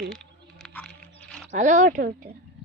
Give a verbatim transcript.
ভালো ওঠে ওটা।